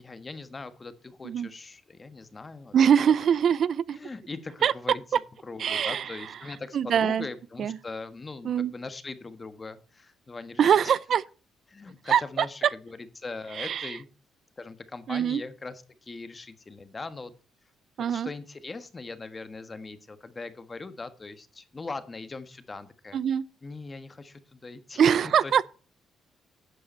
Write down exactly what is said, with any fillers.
Я я не знаю, куда ты Мгм. хочешь, я не знаю, а ты хочешь. И так, как говорится, по кругу, да. То есть у меня так с Да, подругой, потому таке. что, ну, как М. бы нашли друг друга два нерешительных. Хотя в нашей, как говорится, этой, скажем так, компании Мгм. я как раз таки решительный, да. Но вот вот что Ага. интересно, я, наверное, заметил, когда я говорю, да, то есть: "Ну ладно, идем сюда". Она такая: Мгм. "Не, я не хочу туда идти". Ну, то есть